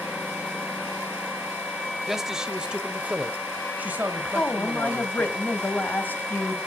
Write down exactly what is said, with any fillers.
Just as she was stripping the pillow, she saw the reflection. Oh, I have written in the last few